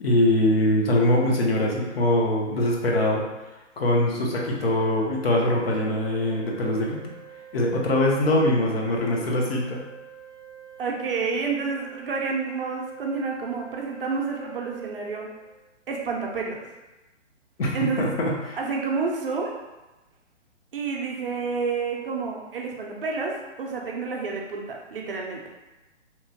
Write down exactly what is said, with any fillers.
y sale un señor así como desesperado con su saquito y toda su ropa llena de, de pelos de gato. Y dice, otra vez no, mimosa, me arruinaste la cita. Ok, entonces podríamos continuar como presentamos el revolucionario espantapelos. Entonces hacen como un zoom y dice como el espantapelos usa tecnología de punta, literalmente.